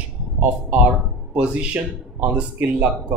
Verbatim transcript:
of our position on the skill luck curve.